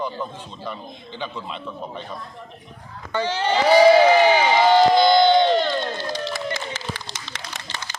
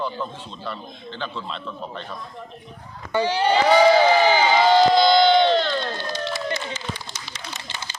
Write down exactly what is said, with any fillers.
ก็ต้องพิสูจน์กันในด้านกฎหมายตอนต่อไปครับ